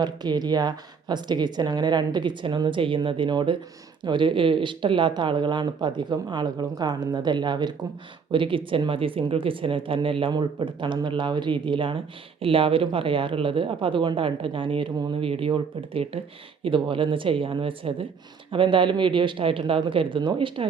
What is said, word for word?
Work area, first kitchen, അങ്ങനെ രണ്ട് കിച്ചണൊന്നും ചെയ്യുന്നതിനോട് ഒരു ഇഷ്ടമില്ലാത്ത ആളുകളാണ് ഇപ്പോൾ അധികം ആളുകളും കാണുന്നത്. എല്ലാവർക്കും ഒരു കിച്ചൺ മതി, സിംഗിൾ കിച്ചണിൽ തന്നെ എല്ലാം ഉൾപ്പെടുത്തണം എന്നുള്ള ആ ഒരു രീതിയിലാണ് എല്ലാവരും പറയാറുള്ളത്. അപ്പോൾ അതുകൊണ്ടാണ് കേട്ടോ ഞാൻ ഈ ഒരു മൂന്ന് വീഡിയോ ഉൾപ്പെടുത്തിയിട്ട് ഇതുപോലെ ഒന്ന് ചെയ്യാമെന്ന് വെച്ചത്. അപ്പോൾ എന്തായാലും വീഡിയോ ഇഷ്ടമായിട്ടുണ്ടാകുമെന്ന് കരുതുന്നു. ഇഷ്ടമായി